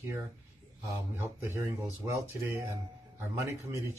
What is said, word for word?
here. Um, we hope the hearing goes well today, and our money committee